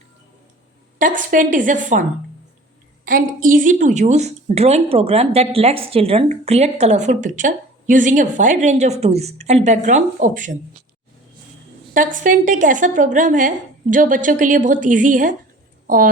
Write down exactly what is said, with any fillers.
TuxPaint is a fun and easy to use drawing program that lets children create colorful pictures using a wide range of tools and background option. TuxPaint एक ऐसा programme है जो बच्चों के लिए बहुत easy है और